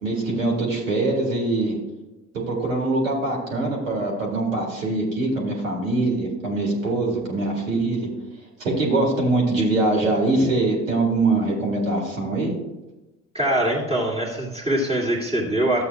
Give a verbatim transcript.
Mês que vem eu tô de férias e tô procurando um lugar bacana para dar um passeio aqui com a minha família, com a minha esposa, com a minha filha. Você que gosta muito de viajar aí, você tem alguma recomendação aí? Cara, então, nessas descrições aí que você deu,